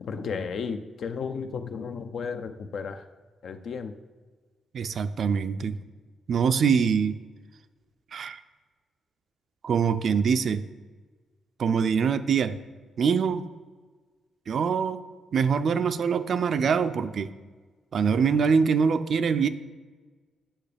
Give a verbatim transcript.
Porque ahí, ¿qué es lo único que uno no puede recuperar? El tiempo. Exactamente. No, si, como quien dice, como diría una tía, mijo, yo mejor duerma solo que amargado porque anda durmiendo alguien que no lo quiere bien.